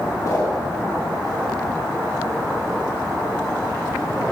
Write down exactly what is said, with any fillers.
(no speech)